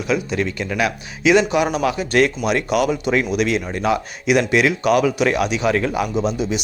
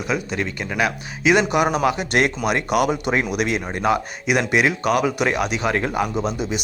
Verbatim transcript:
தெரிவிக்கின்றன. இதன் காரணமாக ஜெயக்குமாரி காவல்துறையின் உதவியை நாடினார். இதன் பேரில் காவல்துறை அதிகாரிகள் அங்கு வந்து